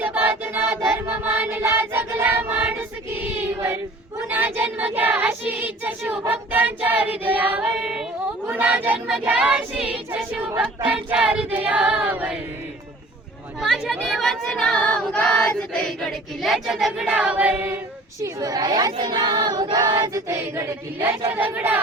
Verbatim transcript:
पातना धर्म मानला जगला माणुसकीवर पुन्हा जन्म घ्या अशी इच्छा शिवभक्तांच्या हृदयावर पुन्हा जन्म घ्या अशी इच्छा शिवभक्तांच्या हृदयावर माझ्या देवाचं नाव गाजतय गड किल्ल्याच्या दगडावर शिवरायाचं नाव गाजतय गड किल्ल्याच्या दगडावर